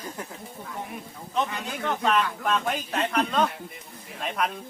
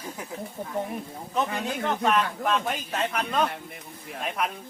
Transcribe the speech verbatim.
ก็ปีนี้ก็ฝากฝากไว้อีกสายพันธุ์เนาะสายพันธุ์